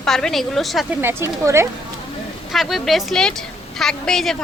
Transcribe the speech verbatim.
পারবেন এগুলোর সাথে ম্যাচিং করে। থাকবে ব্রেসলেট, থাকবে এই যে